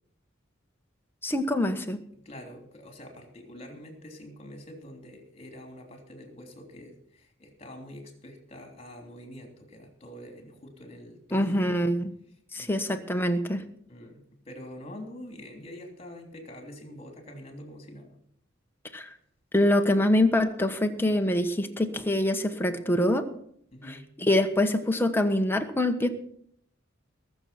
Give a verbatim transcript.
Cinco meses. Claro, o sea, particularmente cinco meses donde era una parte del hueso que estaba muy expuesta a movimiento, que era todo en- justo en el tobillo. Ujú. Sí, Entonces, exactamente. mm, pero no anduvo bien y ella estaba impecable, sin bota, caminando como si nada. Lo que más me impactó fue que me dijiste que ella se fracturó Ujú. y después se puso a caminar con el pie.